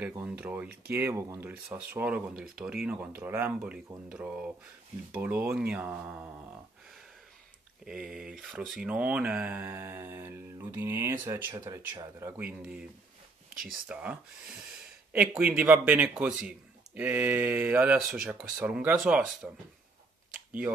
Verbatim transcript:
contro il Chievo, contro il Sassuolo, contro il Torino, contro l'Empoli, contro il Bologna, e il Frosinone, l'Udinese, eccetera eccetera, quindi ci sta, e quindi va bene così. E adesso c'è questa lunga sosta. Io